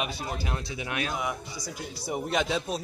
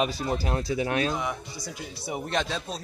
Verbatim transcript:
Obviously more talented than I am. Uh, just so we got Deadpool here.